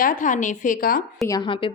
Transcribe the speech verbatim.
थाने फेंका। यहाँ पे